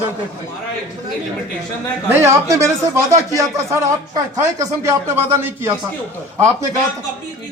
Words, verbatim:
नहीं, आपने मेरे से वादा किया था सर, आप खाएं कसम के आपने वादा नहीं किया था। आपने कहा था